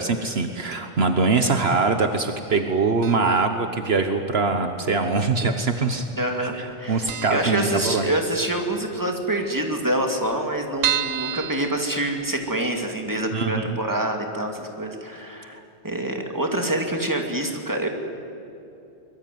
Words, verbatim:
sempre assim, uma doença rara da pessoa que pegou uma água que viajou pra não sei aonde. Era sempre uns, Aham. uns Eu acho que eu casos assisti, eu mirabolantes. assisti alguns episódios perdidos dela só, mas não, nunca peguei pra assistir em sequência, assim, desde a primeira Uhum. temporada e tal, essas coisas. É, outra série que eu tinha visto, cara,